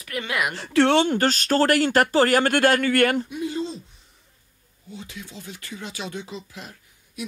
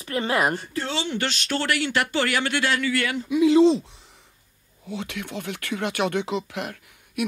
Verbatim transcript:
experiment. Du understår dig inte att börja med det där nu igen. Milou! Åh, det var väl tur att jag dök upp här.